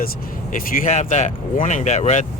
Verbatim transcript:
If you have that warning, that red